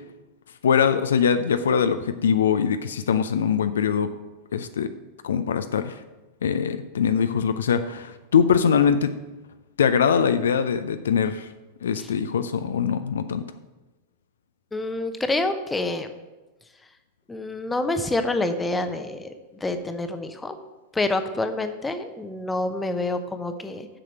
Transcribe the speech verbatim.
fuera, o sea, ya, ya fuera del objetivo y de que sí estamos en un buen periodo, este, como para estar eh, teniendo hijos, lo que sea, ¿tú personalmente te agrada la idea de, de tener este, hijos o, o no, no tanto? Mm, creo que no me cierro la idea de, de tener un hijo, pero actualmente no me veo como que